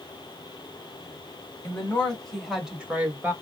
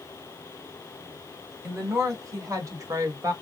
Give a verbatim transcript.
In the north, he had to drive back